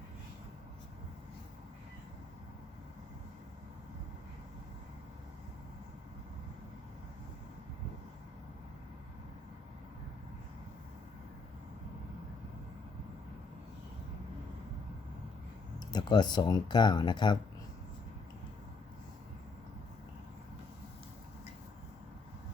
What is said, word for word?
แล้วก็สองเก้านะครับ